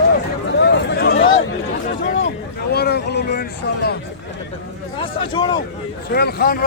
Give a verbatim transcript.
रास्ता छोड़ो।